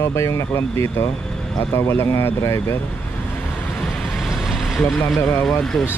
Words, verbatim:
Ano ba yung naklamp dito at uh, walang uh, driver? Clamp number uh, one two